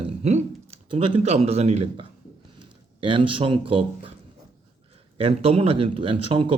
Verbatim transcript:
হুম তোমরা কিন্তু আমরা জানি লিখবা এন সংখ্যক এন তম না কিন্তু এন সংখ্যক